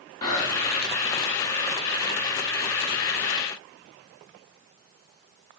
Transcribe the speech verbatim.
(no speech)